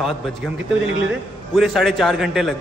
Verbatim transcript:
सात बज गए। हम कितने बजे निकले थे? पूरे साढ़े चार घंटे लग